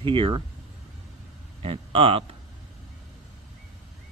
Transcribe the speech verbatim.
here and up